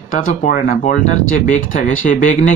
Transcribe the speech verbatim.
তা তো পড়ে না, বলটার যে বেগ থাকে সেই বেগ নিয়ে